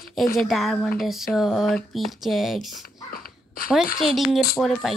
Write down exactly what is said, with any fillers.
এই যে ডায়মন্ডের শর্ট পিকেক্স অনেক ট্রেডিং এর পরে পাই